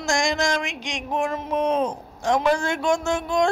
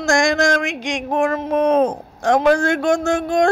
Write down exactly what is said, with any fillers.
তাই না আমি কি করবো? আমার যে কত